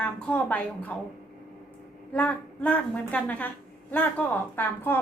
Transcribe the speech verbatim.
ตามข้อใบของเขารากรากเหมือนกันนะคะรากก็ออกตามข้อ